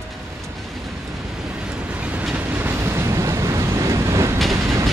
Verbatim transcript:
(no speech)